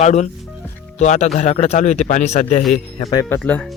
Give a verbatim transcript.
पाडून तो आता घराकडे चालू येते पाणी सध्या हे ह्या पाईपातलं